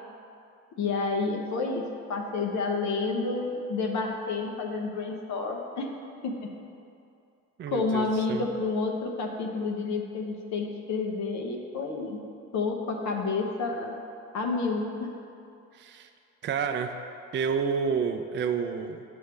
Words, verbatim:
E aí foi isso. Passei o dia lendo, debatendo, fazendo brainstorm Meu com uma Deus do amiga céu. para um outro capítulo de livro que a gente tem que escrever. E foi isso. Tô com a cabeça a mil. Cara, eu, eu